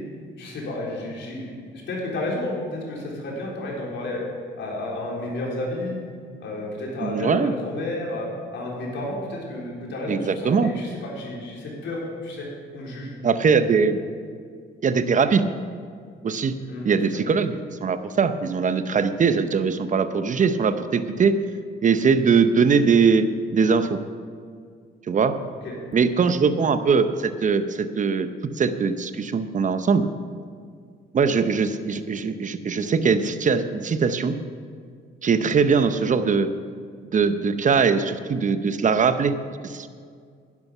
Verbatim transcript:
Je sais pas, j'ai j'ai peut-être que tu as raison, hein, peut-être que ça serait bien, pareil, d'en parler à à à un de mes meilleurs amis, heu, peut-être à même à ma Ouais, grand-mère, à à un de mes parents, peut-être que que tu as raison sur ça, mais je exactement. sais pas, j'ai j'ai cette peur, tu sais, qu'on me juge. Après, il y a des il y a des thérapies aussi. Il y Mmh, a des c'est vrai. psychologues qui sont là pour ça. Ils ont la neutralité, ça veut dire ils sont pas là pour te juger, ils sont là pour t'écouter et essayer de donner des des infos, tu vois? OK. Mais quand je reprends un peu cette, heu, cette, heu, toute cette discussion qu'on a ensemble, moi je je je je je je sais qu'il y a une citia une citation qui est très bien dans ce genre de de de cas et surtout de de se la rappeler. Parce que